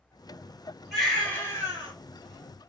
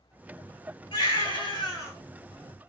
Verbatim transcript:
(no speech)